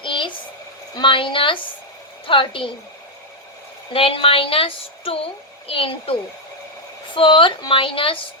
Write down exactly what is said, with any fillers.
is minus thirteen. Then minus two into four minus